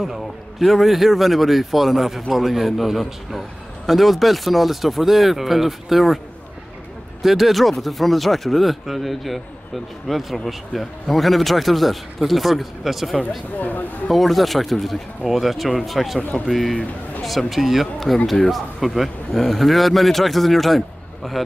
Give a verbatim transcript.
No. Do you ever hear of anybody falling off or falling in? No, no. No. And those belts and all this stuff, were they oh, kind yeah. of, they were, they, they drove it from the tractor, did they? They did, yeah. Well drove it, yeah. And what kind of a tractor was that? That's, that's, a, that's a Ferguson, yeah. How old is that tractor, do you think? Oh, that tractor could be seventy years. seventy years. Could be. Yeah. Have you had many tractors in your time? I had